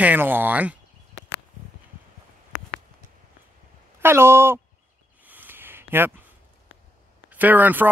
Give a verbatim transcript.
panel on. Hello. Yep. Farrah and Frog.